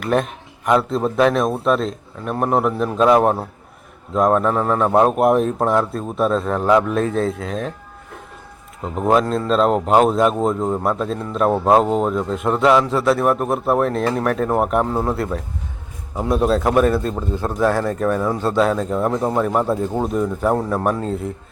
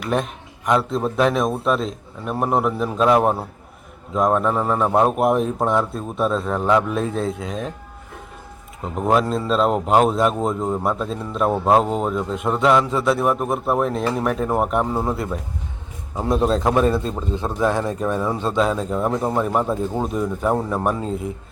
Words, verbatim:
એટલે આરતી બધાને ઉતારી અને મનોરંજન કરાવવાનું. જો આવા નાના નાના બાળકો આવે એ પણ આરતી ઉતારે છે, લાભ લઈ જાય છે. હે તો ભગવાનની અંદર આવો ભાવ જાગવો જોઈએ, માતાજીની અંદર આવો ભાવ હોવો જોઈએ. ભાઈ શ્રદ્ધા અંધશ્રદ્ધાની વાતો કરતા હોય ને એની માટેનું આ કામનું નથી ભાઈ. અમને તો કાંઈ ખબર નથી પડતી શ્રદ્ધા હેને કહેવાય ને અંધશ્રદ્ધા હેને કહેવાય. અમે તો અમારી માતાજી કુળદેવીને ચાઉંડને માનીએ છીએ.